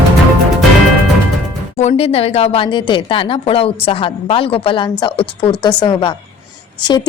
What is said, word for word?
बोंडे नवेगाव बांध येथे तान्हापोळा उत्साहात बालगोपालांचा उत्स्फूर्त सहभाग. शेती